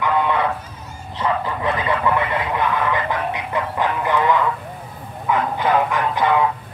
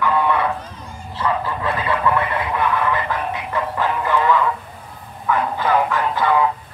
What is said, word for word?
Nomor satu dua tiga pemain dari belahan wetan di depan gawang. Ancang-ancang